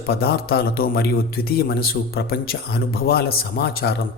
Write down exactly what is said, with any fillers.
పదార్థాలతో మరియు ద్వితీయ మనసు ప్రపంచ అనుభవాల సమాచారంతో